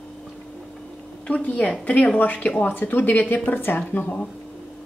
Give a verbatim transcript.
Тут є три ложки оцету дев'ятипроцентного.